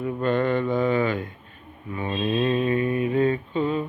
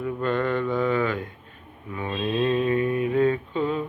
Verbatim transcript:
বেলায় মনে রেখো।